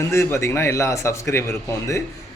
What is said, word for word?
வந்து பார்த்திங்கன்னா எல்லா சப்ஸ்கிரைபருக்கும் வந்து